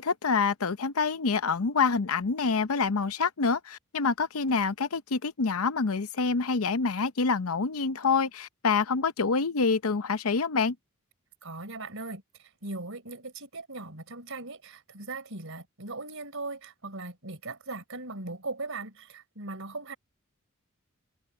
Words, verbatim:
thích là tự khám phá ý nghĩa ẩn qua hình ảnh nè, với lại màu sắc nữa. Nhưng mà có khi nào các cái chi tiết nhỏ mà người xem hay giải mã chỉ là ngẫu nhiên thôi và không có chủ ý gì từ họa sĩ không bạn? Có nha bạn ơi. Nhiều ấy, những cái chi tiết nhỏ mà trong tranh ấy, thực ra thì là ngẫu nhiên thôi, hoặc là để tác giả cân bằng bố cục ấy bạn, mà nó không